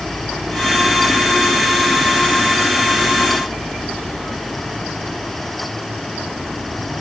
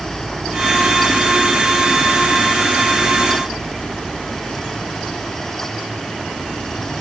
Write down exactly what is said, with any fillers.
(no speech)